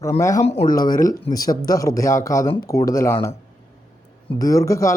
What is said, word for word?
പ്രമേഹം ഉള്ളവരിൽ നിശബ്ദ ഹൃദയാഘാതം കൂടുതലാണ്. ദീർഘകാല